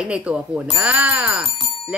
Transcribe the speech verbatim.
ในตัวคุณเออ